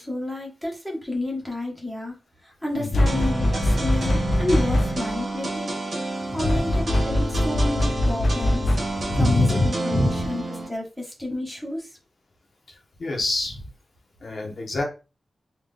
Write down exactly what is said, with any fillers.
So, like, that's a brilliant idea. Understanding what's real and what's manipulated. Online can create so many problems from misinformation to self esteem issues. Yes, and exact.